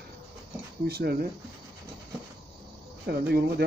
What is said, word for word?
Bu iş nerede? Herhalde yoluma devam.